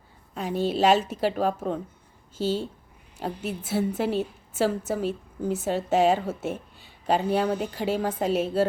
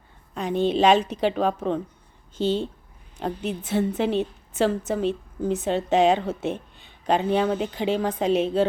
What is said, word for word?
आणि लाल तिखट वापरून ही अगदी झणझणीत चमचमीत मिसळ तयार होते. कारण यामध्ये खडे मसाले गरम